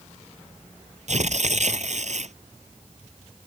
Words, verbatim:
(no speech)